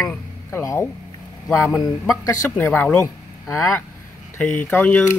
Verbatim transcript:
cái lỗ và mình bắt cái súp này vào luôn. À, thì coi như